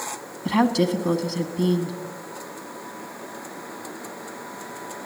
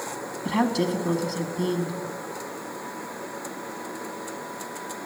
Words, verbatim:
But how difficult it had been.